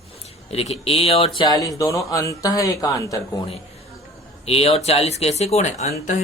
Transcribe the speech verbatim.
देखिए ए और चालीस दोनों अंतः एकांतर कोण है। ए और चालीस कैसे कोण है? अंतः